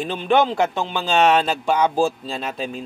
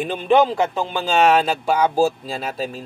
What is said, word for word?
Inumdom katong mga nagpaabot nga natay